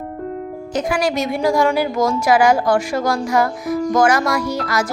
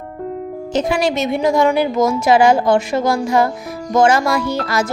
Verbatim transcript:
এখানে বিভিন্ন ধরনের বন চারাল, অশ্বগন্ধা, বরামাহি, আজ